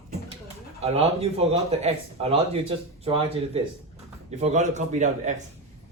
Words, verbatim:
A lot of you forgot the X. A lot of you just try to do this. You forgot to copy down the X.